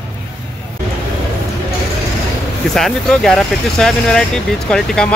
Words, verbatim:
किसान मित्रों ग्यारह पैंतीस सोयाबीन वैरायटी बीज क्वालिटी का